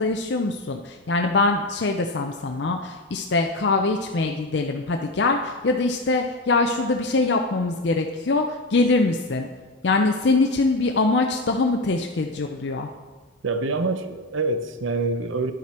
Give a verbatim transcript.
yaşıyor musun? Yani ben şey desem sana, işte kahve içmeye gidelim hadi gel, ya da işte ya şurada bir şey yapmamız gerekiyor, gelir misin? Yani senin için bir amaç daha mı teşkil edici oluyor? Ya bir amaç, evet, yani öyle